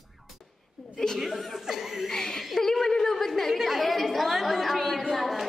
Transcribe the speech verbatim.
Dali, malulobot namin. one, two, three, go.